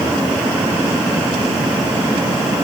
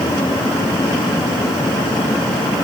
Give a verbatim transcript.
(no speech)